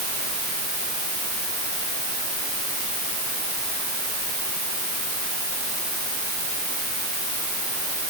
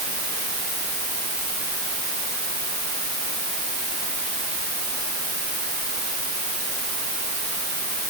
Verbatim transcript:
(no speech)